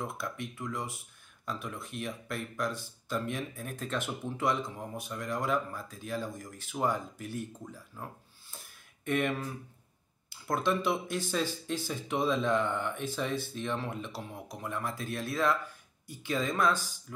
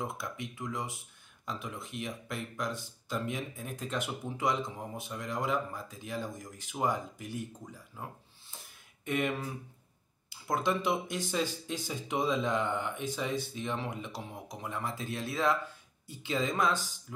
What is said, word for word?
capítulos, antologías, papers, también en este caso puntual, como vamos a ver ahora, material audiovisual, películas, ¿no? Eh, por tanto, esa es, esa es toda la, esa es, digamos, como, como la materialidad, y que además